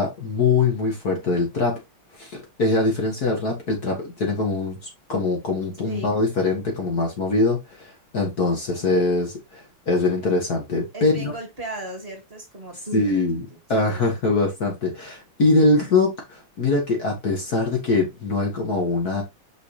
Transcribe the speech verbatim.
muy, muy fuerte del trap. Eh, a diferencia del rap, el trap tiene como un, como, como un Sí, tumbado diferente, como más movido. Entonces es, es bien interesante. es bien Pero golpeado, ¿cierto? Es como tun, tun, sí, tun, sí. ajá, bastante. Y del rock, mira que a pesar de que no hay como una